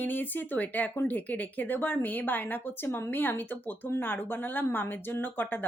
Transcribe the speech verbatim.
নিয়েছি, তো এটা এখন ঢেকে রেখে দেবো। আর মেয়ে বায়না করছে, মাম্মি আমি তো প্রথম নাড়ু বানালাম, মামের জন্য কটা দাও।